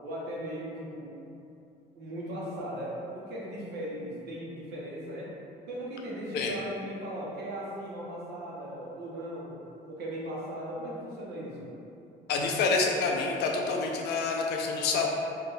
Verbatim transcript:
ou até meio muito assada. O que é que difere? Tem diferença, né? Porque eu nunca entendi se o cara me fala que é assim, uma passada, ou não, ou que é bem passada. Como é que funciona isso? A diferença para mim está totalmente na, na questão do sabor.